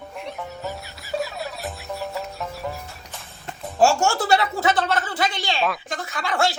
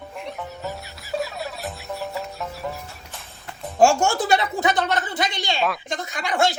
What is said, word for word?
অগো তুই বেটা কুঠা দলবার করে উঠা গেলি এটা তো খাবার হয়েছে